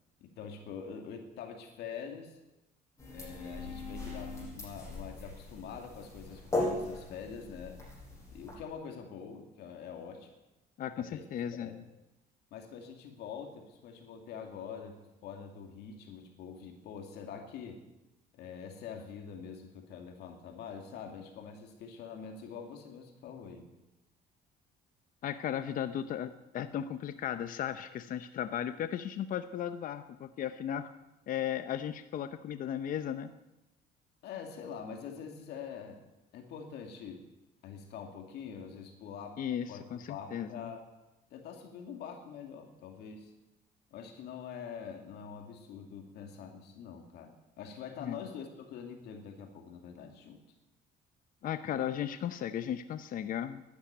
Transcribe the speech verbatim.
Então, tipo, eu, eu tava de férias, é, a gente meio que dá uma, uma desacostumada com as coisas curtas das férias, né? E o que é uma coisa boa, que é, é ótimo. Ah, com certeza. Mas quando a gente volta, principalmente eu voltei agora, fora do ritmo, tipo, ouvir, pô, será que é, essa é a vida mesmo que eu quero levar no trabalho, sabe? A gente começa esses questionamentos igual você mesmo falou aí. Ai, cara, a vida adulta é tão complicada, sabe? Questão de trabalho. O pior é que a gente não pode pular do barco, porque afinal é a gente que coloca comida na mesa, né? É, sei lá, mas às vezes é, é importante arriscar um pouquinho, às vezes pular Isso, fora com do barco certeza. para tentar subir no barco melhor, talvez. Eu acho que não é, não é um absurdo pensar nisso, não, cara. Acho que vai estar nós É. dois procurando emprego daqui a pouco, na verdade, junto. Ah, cara, a gente consegue, a gente consegue, ó.